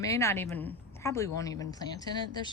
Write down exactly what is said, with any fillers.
May not even, probably won't even plant in it this